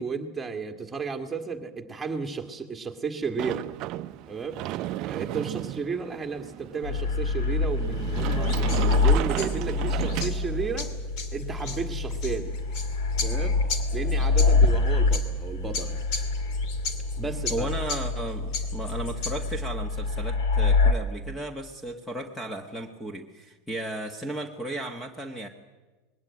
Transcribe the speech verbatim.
وانت يعني بتتفرج على مسلسل انت حابب الشخص الشخصيه الشريره. تمام. انت مش شخص شرير ولا حاجه، لا بس انت بتتابع الشخصيه الشريره، ومن هم اللي جايبين لك دي الشخصيه الشريره انت حبيت الشخصيه دي. تمام. لان عاده بيبقى هو البطل او البطل. بس هو انا ما انا ما اتفرجتش على مسلسلات كوري قبل كده، بس اتفرجت على افلام كوري. هي السينما الكورية عامة يعني